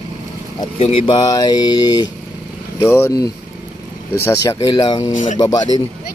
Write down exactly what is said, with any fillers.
At yung iba ay doon, doon sa Shakilang nagbaba din.